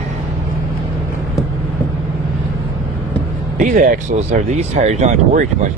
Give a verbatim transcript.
These axles or these tires don't have to worry too much